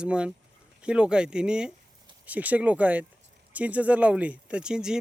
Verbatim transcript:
मन ही लोक आहेत, तिन्ही शिक्षक लोक आहेत. चिंच जर लावली तर चिंच ही